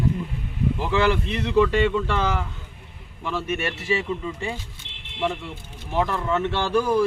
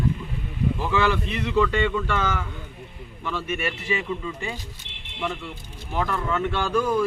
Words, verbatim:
ఒకవేళ ఫీజు కొట్టేయకుండా మనం దీన్ని ఎర్త్ చేయకుంటుంటే మనకు మోటార్ రన్ కాదు.